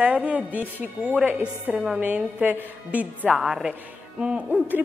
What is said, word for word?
serie di figure estremamente bizzarre. Un